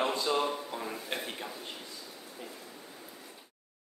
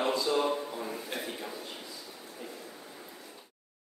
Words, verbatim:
also on ethical issues. Thank you.